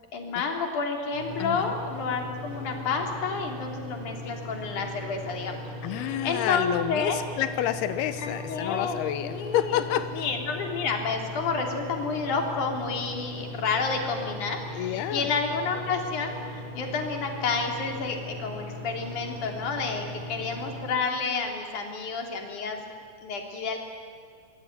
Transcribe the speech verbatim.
El mango, por ejemplo, lo haces como una pasta y entonces lo mezclas con la cerveza, digamos. Ah, lo Entonces mezcla con la cerveza, así esa no lo es, sabía. sí. Sí, entonces mira, pues como resulta muy loco, muy raro de combinar. Y Ya. en alguna ocasión yo también acá hice ese eh, como experimento, ¿no? De que quería mostrarle a mis amigos y amigas de aquí de